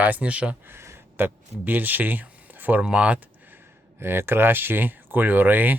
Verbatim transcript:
сучасніша, так більший формат, кращі кольори.